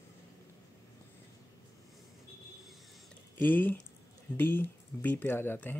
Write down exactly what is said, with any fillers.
A D B पे आ जाते हैं।